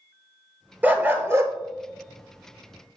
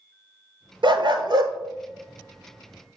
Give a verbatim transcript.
(no speech)